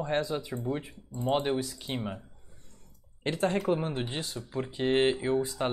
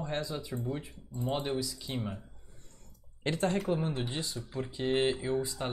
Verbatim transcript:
Has o attribute model schema. Ele está reclamando disso porque eu instalei